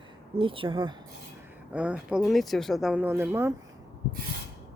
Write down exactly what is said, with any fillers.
Нічого. Полуниці вже давно нема.